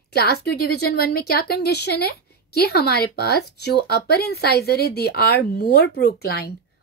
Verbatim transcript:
class to division one में क्या condition है कि हमारे पास जो अपर इंसाइजर है दे आर मोर प्रोक्लाइन